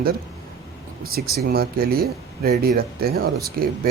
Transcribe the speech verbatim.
अंदर six sigma के लिए रेडी रखते हैं और उसके